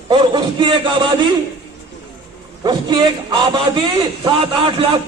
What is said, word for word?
और उसकी एक आबादी उसकी एक आबादी सात आठ लाख